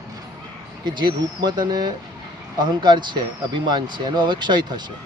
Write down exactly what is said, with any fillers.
કે જે રૂપમત અને અહંકાર છે, અભિમાન છે, એનો હવે ક્ષય થશે.